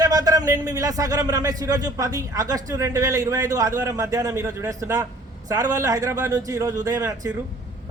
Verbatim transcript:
మాత్రం నేను మీ విలాసాగరం రమేష్. ఈరోజు పది ఆగస్టు రెండు వేల ఇరవై ఐదు ఆదివారం మధ్యాహ్నం ఈరోజు విడేస్తున్నా. సార్ వాళ్ళు హైదరాబాద్ నుంచి ఈరోజు ఉదయం వచ్చిర్రు.